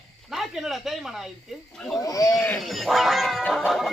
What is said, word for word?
நாக்கு என்னடா தேய்மானா இருக்கு?